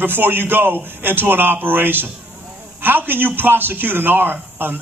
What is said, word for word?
before you go into an operation. How can you prosecute an, an